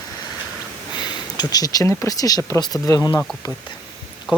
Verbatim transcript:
Чи, чи не простіше просто двигуна купити?